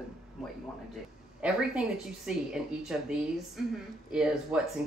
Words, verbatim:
what you want to do. Everything that you see in each of these mm-hmm. is what's in